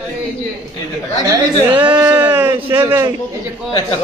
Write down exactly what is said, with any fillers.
এই যে এই যে